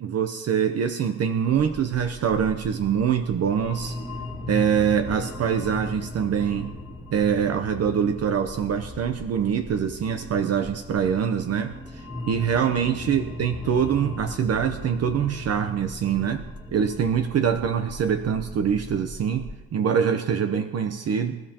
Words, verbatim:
Você, e assim, tem muitos restaurantes muito bons, é, as paisagens também é, ao redor do litoral são bastante bonitas, assim, as paisagens praianas, né? E realmente tem todo um, a cidade tem todo um charme, assim, né? Eles têm muito cuidado para não receber tantos turistas assim, embora já esteja bem conhecido.